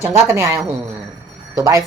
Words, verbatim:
चंगा करने आया हूँ। तो बाय।